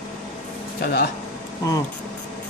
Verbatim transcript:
这样的啊。嗯。